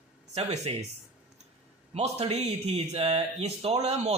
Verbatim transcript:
services. Mostly it is an installer model